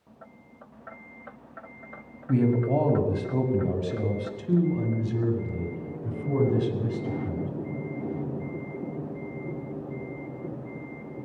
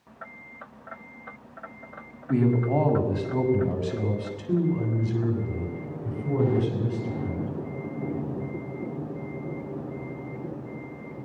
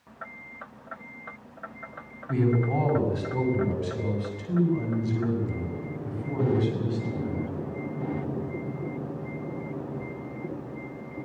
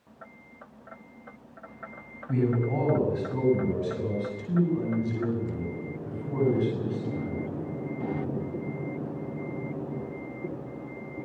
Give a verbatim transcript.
We have all of us opened ourselves too unreservedly before this mystery.